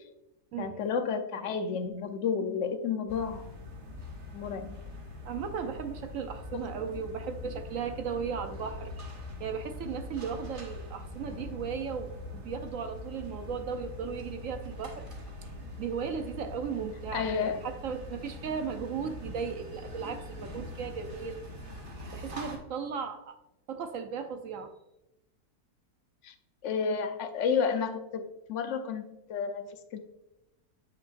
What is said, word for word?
إمم. ك كلي هو ك كعادي يعني كفضول، لقيت الموضوع مُرعب. عامةً باحب شكل الأحصنة أوي، وباحب شكلها كده وهي على البحر، يعني باحس الناس اللي واخدة الأحصنة دي هواية وبياخدوا على طول الموضوع ده ويفضلوا يجري بيها في البحر، دي هواية لذيذة أوي ممتعة يعني أيوه. حتى ما فيش فيها مجهود يضايقِك، لأ بالعكس المجهود فيها جميل، باحس إنها بتطلّع طاقة سلبية فظيعة. آآ أ أيوه أنا كنت في مرّة كنت في إسكن